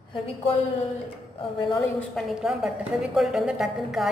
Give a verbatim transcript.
ஃபெவிகால் வேணாலும் யூஸ் பண்ணிக்கலாம். பட் ஃபெவிகால் வந்து டக்குன்னு காய்